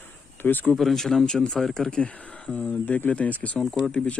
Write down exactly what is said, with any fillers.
तो इसके ऊपर इंशाल्लाह हम चंद फायर करके देख लेते हैं इसकी साउंड क्वालिटी भी